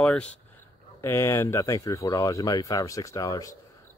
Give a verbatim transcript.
dollars, and I think three or four dollars. It might be five or six dollars.